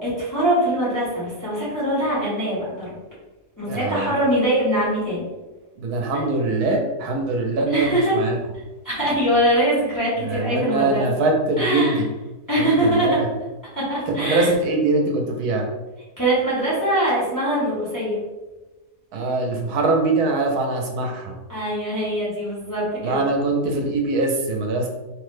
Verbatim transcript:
اتفرج في المدرسة بس مسكت الولع غنية بقى ضرب. من ساعتها آه. حرم يضايق ابن عمي تاني. ده, ده الحمد لله الحمد لله ان انا مش معاكم. ايوه انا ليا ذكريات كتير اي في انا المدرسة. نفدت بايدي الحمد لله. كانت مدرسة ايه دي اللي انت كنت فيها؟ كانت مدرسة اسمها النروسية. اه اللي في محرم بيدي انا عارف، انا اسمعها. ايوه هي دي بالظبط لا كده. انا كنت في الاي بي اس مدرسة